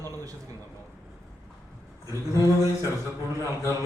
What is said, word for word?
വിശ്വസിക്കുന്നുണ്ടോ? എനിക്ക് തോന്നുന്നത് ചെറുപ്പത്തിലുള്ള ആൾക്കാർ